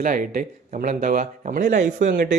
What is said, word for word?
ായിട്ട് നമ്മളെന്താവുക നമ്മളെ ലൈഫ് അങ്ങോട്ട്